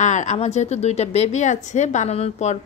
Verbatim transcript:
আর আমার যেহেতু দুইটা বেবি আছে, বানানোর পর